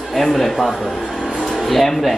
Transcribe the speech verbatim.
Emre, pardon. Emre.